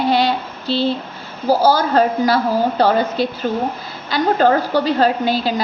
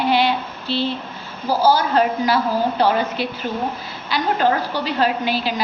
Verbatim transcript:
है कि वो और हर्ट ना हो टॉरस के थ्रू, एंड वो टॉरस को भी हर्ट नहीं करना